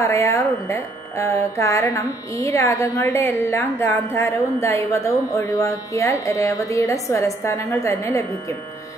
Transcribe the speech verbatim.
പറയാറുണ്ട്. കാരണം ഈ രാഗങ്ങളുടെ എല്ലാം ഗാന്ധാരവും ദൈവതവും ഒഴിവാക്കിയാൽ രേവതിയുടെ സ്വരസ്ഥാനങ്ങൾ തന്നെ ലഭിക്കും.